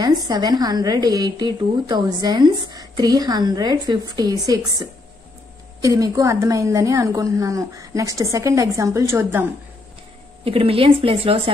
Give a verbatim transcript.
seven hundred eighty-two thousand three hundred fifty-six. ఇది మీకు అర్థమైందని అనుకుంటున్నాను. నెక్స్ట్ సెకండ్ ఎగ్జాంపుల్ చూద్దాం. ఇక్కడ మిలియన్స్ ప్లేస్ లో